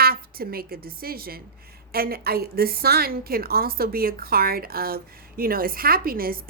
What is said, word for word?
have to make a decision. And I, the sun can also be a card of, you know, it's happiness.